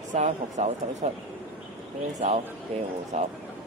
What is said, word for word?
三伏手推出，推手嘅護手。